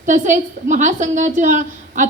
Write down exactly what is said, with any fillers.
तसेच महासंघाच्या